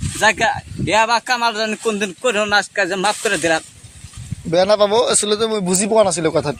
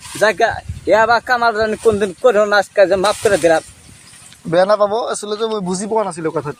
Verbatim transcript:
জায়গা এবার কামাল কোনদিন করো না, আজকে মাফ করে দিলাম। বেয়া না পাবো, আসলে তো বুঝি পোৱা নাছিলো কথা।